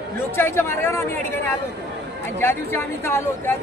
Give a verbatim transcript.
लोकशाहीच्या मार्गाने आम्ही या ठिकाणी आलो होतो आणि ज्या दिवशी आम्ही इथं आलो त्या